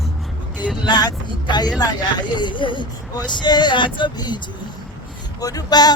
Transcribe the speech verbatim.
òkè ńlá ti káyé láyà ayé ó ṣe àtóbi jù mo dúpẹ́.